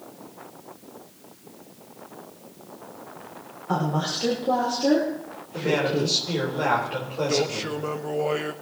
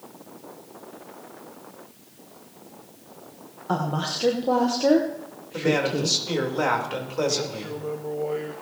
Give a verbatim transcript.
A mustard plaster? Then the spear laughed unpleasantly.